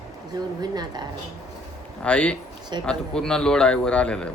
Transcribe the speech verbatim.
जेवण होईल ना आता. आई आता पूर्ण लोड आहे वर आलेला आहे.